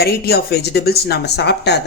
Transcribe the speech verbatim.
variety of vegetables நம்ம சாப்பிட்டா